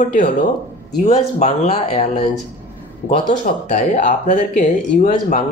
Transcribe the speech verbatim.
খবরটি হলো US Bangla airlines. গত সপ্তাহে আপনাদেরকে ইউএস বাংলা